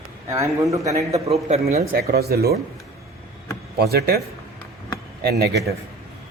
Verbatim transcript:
and I am going to connect the probe terminals across the load, positive and negative.